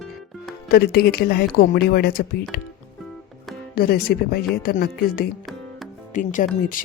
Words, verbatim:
तर इथे घेतलेलं आहे कोंबडी वड्याचं पीठ. जर रेसिपी पाहिजे तर नक्कीच देईन. तीन चार मिरची